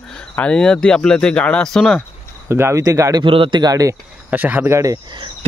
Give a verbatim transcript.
आणि ती आपलं ते गाडा असतो ना गावी, ते गाडे फिरवतात, ते गाडे असे हातगाडे,